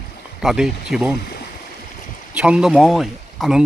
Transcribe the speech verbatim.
তাদের জীবন ছন্দময় আনন্দ